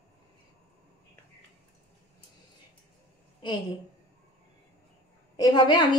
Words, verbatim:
এই যে এভাবে আমি